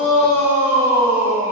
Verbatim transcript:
Oh!